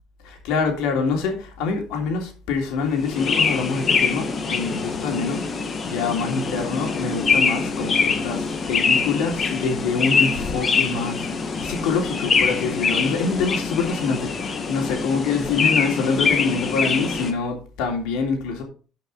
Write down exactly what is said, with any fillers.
Claro, claro, no sé, a mí al menos personalmente siempre cuando hablamos de este tema, eh, me gusta al menos ya más interno, me gusta más como las películas desde un enfoque más psicológico, por así decirlo. Y es un tema súper fascinante. No sé, como que el cine no es solo entretenimiento para mí, sino también incluso